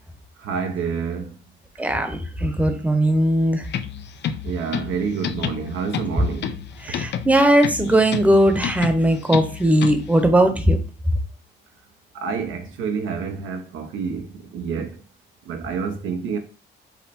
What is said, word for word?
Hi there. Yeah, good morning. Yeah, very good morning. How's the morning? Yeah, it's going good. Had my coffee. What about you? I actually haven't had coffee yet, but I was thinking